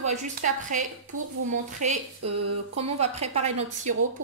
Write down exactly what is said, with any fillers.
On va juste après pour vous montrer euh, comment on va préparer notre sirop. Pour